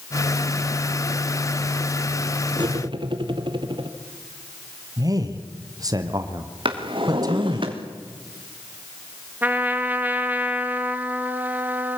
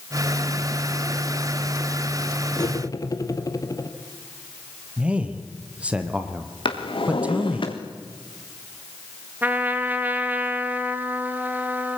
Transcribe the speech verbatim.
Hey, said Otto, but tell me,